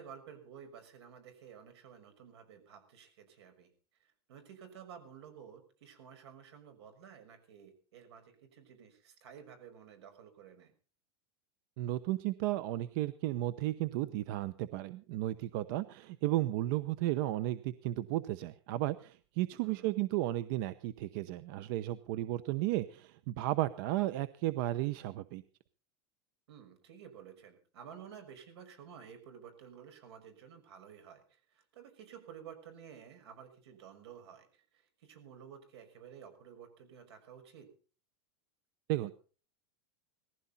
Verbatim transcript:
গল্পের বই বা সিনেমা দেখে অনেক সময় নতুনভাবে ভাবতে শিখেছি আমি। নৈতিকতা বা মূল্যবোধ কি সময়ের সঙ্গে সঙ্গে বদলায়, নাকি এর মাঝে কিছু জিনিস স্থায়ীভাবে মনে দখল করে নেয়? নতুন চিন্তা অনেকের কি- মধ্যেই কিন্তু দ্বিধা আনতে পারে। নৈতিকতা এবং মূল্যবোধের অনেক দিক কিন্তু বদলে যায়, আবার কিছু হুম। বিষয় কিন্তু অনেকদিন একই থেকে যায়। আসলে এসব পরিবর্তন নিয়ে ভাবাটা একেবারেই স্বাভাবিক। হুম, ঠিকই বলেছেন। আমার মনে হয় বেশিরভাগ সময় এই পরিবর্তনগুলো সমাজের জন্য ভালোই হয়। তবে কিছু পরিবর্তন নিয়ে আবার কিছু দ্বন্দ্ব হয়। কিছু মূল্যবোধ কি একেবারেই অপরিবর্তনীয় থাকা উচিত? দেখুন,